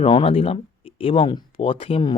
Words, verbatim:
রওনা দিলাম এবং পথে